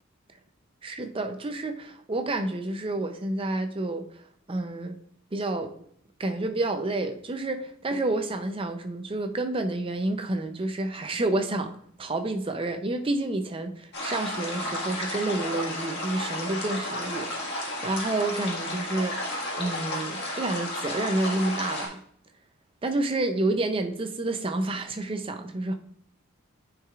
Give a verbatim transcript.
是的，就是我感觉就是我现在就嗯比较感觉就比较累，就是但是我想了想，什么这个根本的原因可能就是还是我想逃避责任，因为毕竟以前上学的时候是真的无忧无虑，就是什么都正常的，然后我感觉就是嗯就感觉责任没有那么大吧，但就是有一点点自私的想法，就是想就是